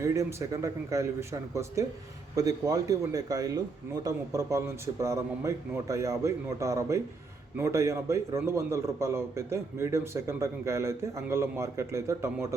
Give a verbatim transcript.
medium second రకం కాయల విషయానికి వస్తే కొద్ది క్వాలిటీ ఉండే కాయలు నూట ముప్పై రూపాయల నుంచి ప్రారంభమై నూట యాభై నూట అరవై నూట ఎనభై రెండు వందల రూపాయల పెద్ద మీడియం సెకండ్ రకం కాయలు అయితే అంగళం మార్కెట్లో అయితే టమోటా